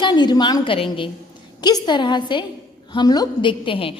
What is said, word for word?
का निर्माण करेंगे। किस तरह से हम लोग देखते हैं।